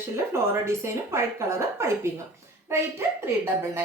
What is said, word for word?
Floral ഡിസൈനും white colour പൈപ്പിങ്ങും. Rate three double nine.